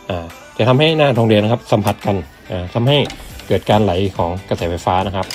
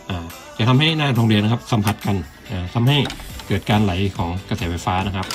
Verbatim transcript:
จะทำให้หน้าทองแดงนะครับสัมผัสกันทำให้เกิดการไหลของกระแสไฟฟ้านะครับ